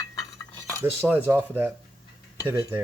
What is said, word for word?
this slides off of that pivot there.